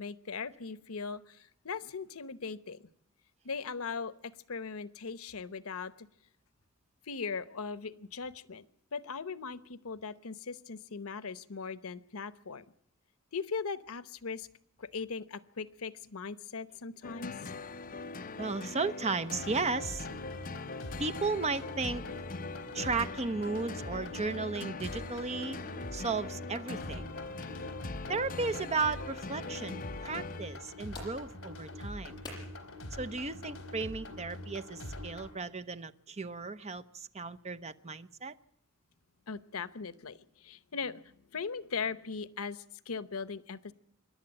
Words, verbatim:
make therapy feel less intimidating. They allow experimentation without fear of judgment. But I remind people that consistency matters more than platform. Do you feel that apps risk creating a quick fix mindset sometimes? Well, sometimes, yes. People might think tracking moods or journaling digitally solves everything. Therapy is about reflection, practice, and growth over time. So, do you think framing therapy as a skill rather than a cure helps counter that mindset? Oh, definitely. You know, framing therapy as skill building